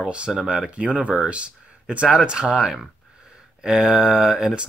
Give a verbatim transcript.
Marvel Cinematic Universe, it's out of time. Uh, and it's